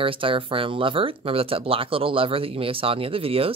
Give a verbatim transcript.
Styrofoam lever. Remember, that's that black little lever that you may have saw in the other videos.